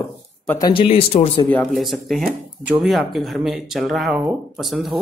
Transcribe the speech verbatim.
Patanjali store से भी आप ले सकते हैं। जो भी आपके घर में चल रहा हो, पसंद हो